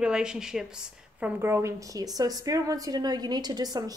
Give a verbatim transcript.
relationships from growing here. So Spirit wants you to know you need to do some